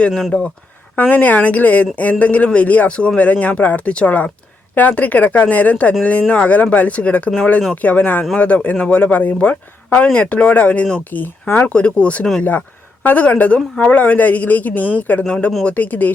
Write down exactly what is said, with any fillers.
എന്നുണ്ടോ? അങ്ങനെയാണെങ്കിൽ എന്തെങ്കിലും വലിയ അസുഖം വരെ ഞാൻ പ്രാർത്ഥിച്ചോളാം. രാത്രി കിടക്കാൻ നേരം തന്നിൽ നിന്നും അകലം പാലിച്ച് കിടക്കുന്നവളെ നോക്കി അവൻ ആത്മകഥം എന്ന പോലെ പറയുമ്പോൾ അവൾ ഞെട്ടലോടെ അവനെ നോക്കി. ആൾക്കൊരു കൂസലുമില്ല. അത് കണ്ടതും അവൾ അവൻ്റെ അരികിലേക്ക് നീങ്ങിക്കിടന്നുകൊണ്ട് മുഖത്തേക്ക്